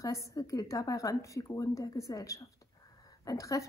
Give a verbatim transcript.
Presse gilt dabei Randfiguren der Gesellschaft. Ein Treffen